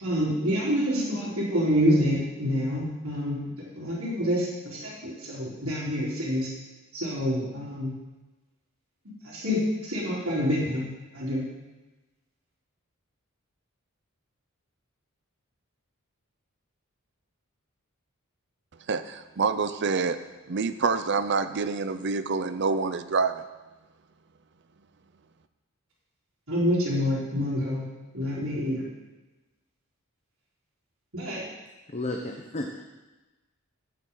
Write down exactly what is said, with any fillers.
Um, yeah, I noticed a lot of people are using it now. Um, a lot of people just accept it. So down here it says. So um, I see see them out quite a bit now. I do. Mongo said, me personally, I'm not getting in a vehicle and no one is driving. I'm with you, Mark Mongo. Not me either. But look.